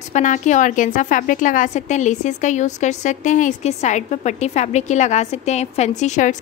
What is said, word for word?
बना के organza fabric लगा सकते हैं, लेसेस का यूज़ कर सकते हैं, इसके साइड पे पट्टी फैब्रिक की लगा सकते हैं, फैंसी शर्ट्स